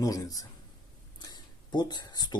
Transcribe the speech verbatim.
ножницы под стол.